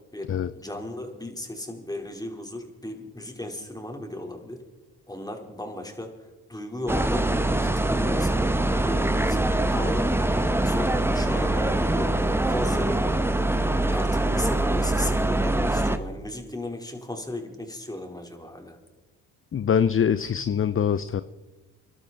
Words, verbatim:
Bir Evet. canlı bir sesin vereceği huzur bir müzik enstrümanı bile olabilir. Onlar bambaşka duygu yolları müzik dinlemek için konsere gitmek istiyorlar mı acaba hala? Bence eskisinden daha az